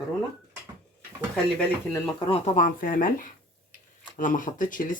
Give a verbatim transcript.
المكرونه. وخلي بالك ان المكرونه طبعا فيها ملح، انا ما حطيتش لسه